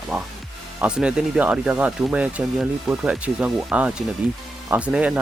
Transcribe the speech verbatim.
ပါအာဆင်နယ်တင်းနီပြအာဒီတာကဒိုမဲချန်ပီယံလိပွဲထွက်အခြေစွမ်းကိုအားကျင်းနေပြီးအာဆင်နယ်